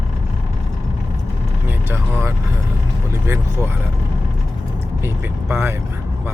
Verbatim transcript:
เนี่ยจะฮอดบริเวณขวาแล้วนี่เป็นป้าย